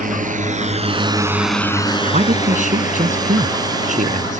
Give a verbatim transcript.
"Why did we shoot just then?" she asked.